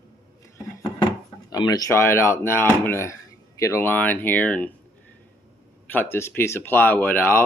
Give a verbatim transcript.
I'm going to try it out now. I'm going to get a line here and cut this piece of plywood out.